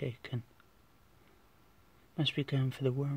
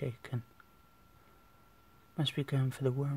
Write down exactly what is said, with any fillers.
taken. Must be going for the worm.